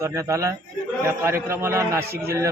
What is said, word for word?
करण्यात आला। या कार्यक्रमाला नाशिक जिल्ह्यात